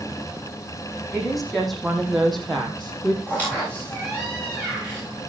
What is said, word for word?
It is just one of those facts with